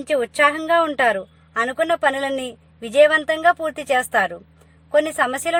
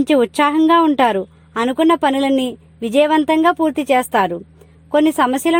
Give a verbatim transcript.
మంచి ఉత్సాహంగా ఉంటారు. అనుకున్న పనులన్నీ విజయవంతంగా పూర్తి చేస్తారు. కొన్ని సమస్యల